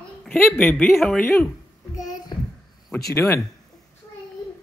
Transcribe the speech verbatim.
Hey, baby, how are you? Good. What you doing? Playing.